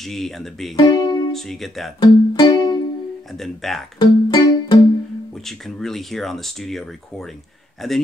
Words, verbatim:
G and the B. So you get that. And then back, which you can really hear on the studio recording. And then